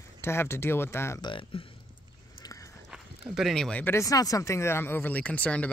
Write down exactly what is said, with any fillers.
to have to deal with that, but but anyway, but it's not something that I'm overly concerned about.